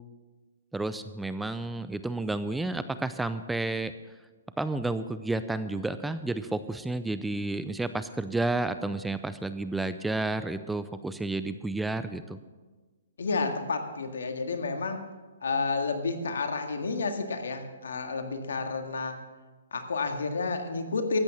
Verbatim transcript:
Terus memang itu mengganggunya apakah sampai, apa, mengganggu kegiatan juga kah? Jadi fokusnya jadi misalnya pas kerja atau misalnya pas lagi belajar itu fokusnya jadi buyar gitu? Iya tepat gitu ya. Jadi memang, eee, lebih ke arah ininya sih Kak ya, eee, lebih karena aku akhirnya ngikutin